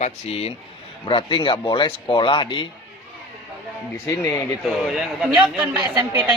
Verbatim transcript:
vaksin, berarti nggak boleh sekolah di di sini gitu. Nyok kan S M P